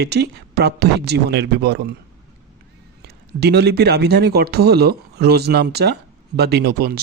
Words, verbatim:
এটি প্রাত্যহিক জীবনের বিবরণ। দিনলিপির আবিধানিক অর্থ হল রোজনামচা বা দিনপঞ্জি।